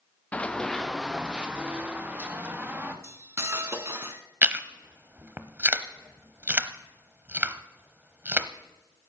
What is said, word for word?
(no speech)